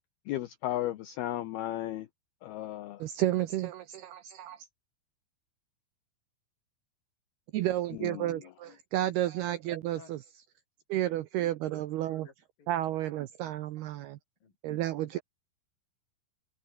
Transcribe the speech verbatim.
Give us power of a sound mind. Uh, It's Timothy. He don't give us, mm, God does not give us a s- spirit of fear, but of love, power, and a sound mind. Is that what you?